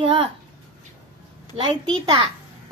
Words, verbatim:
Laitita.